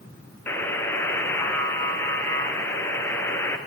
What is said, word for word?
(no speech)